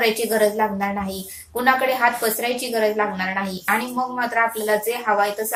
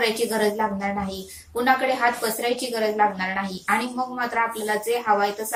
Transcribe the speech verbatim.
करायची गरज लागणार नाही, कुणाकडे हात पसरायची गरज लागणार नाही आणि मग मात्र आपल्याला जे हवंय तसं